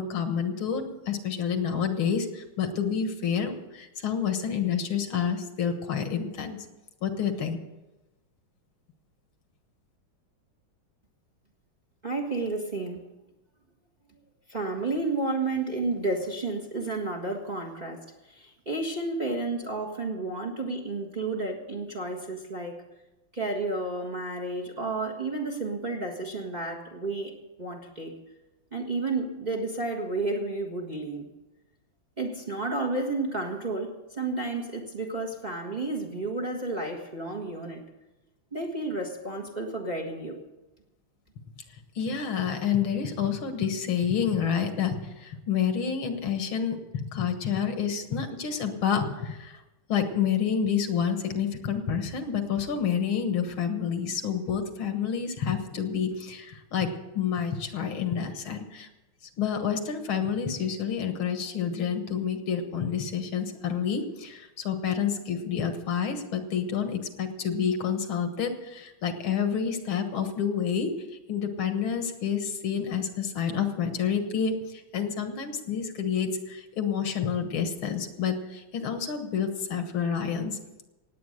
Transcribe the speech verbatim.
common too, especially nowadays. But to be fair, some Western industries are still quite intense. What do you think? I feel the same. Family involvement in decisions is another contrast. Asian parents often want to be included in choices like career, marriage, or even the simple decision that we want to take. And even they decide where we would live. It's not always in control. Sometimes it's because family is viewed as a lifelong unit. They feel responsible for guiding you. Yeah, and there is also this saying, right, that marrying in Asian culture is not just about like marrying this one significant person, but also marrying the family. So both families have to be like match, right, in that sense. But Western families usually encourage children to make their own decisions early. So parents give the advice, but they don't expect to be consulted like every step of the way. Independence is seen as a sign of maturity, and sometimes this creates emotional distance, but it also builds self reliance.